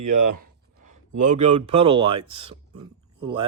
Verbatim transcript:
The uh, logoed puddle lights, little